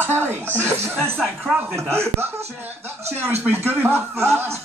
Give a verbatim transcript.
Kelly. That's that crowd, did that? That chair, that chair has been good enough for the last